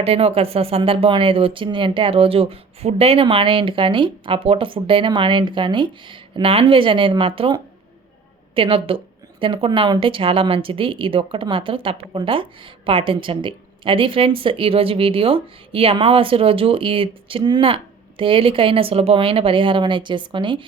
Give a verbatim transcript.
అయినా ఒక సందర్భం అనేది వచ్చింది అంటే ఆ రోజు ఫుడ్ అయినా మానేయండి, కానీ ఆ పూట ఫుడ్ అయినా మానేయండి, కానీ నాన్ వెజ్ అనేది మాత్రం తినొద్దు. తినకుండా ఉంటే చాలా మంచిది. ఇది ఒక్కటి మాత్రం తప్పకుండా పాటించండి. అది ఫ్రెండ్స్ ఈరోజు వీడియో. ఈ అమావాస్య రోజు ఈ చిన్న తేలికైన సులభమైన పరిహారం అనేది చేసుకొని